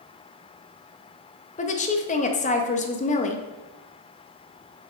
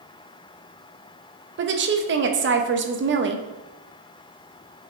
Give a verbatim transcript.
But the chief thing at Cypher's was Millie.